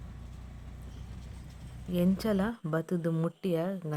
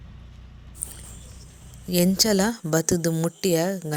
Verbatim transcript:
ಎಂಚಲ ಬತ್ತುದು ಮುಟ್ಟಿಯ